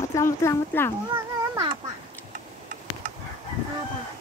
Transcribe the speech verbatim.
Wait lang, wait lang, wait lang. Papa. Papa.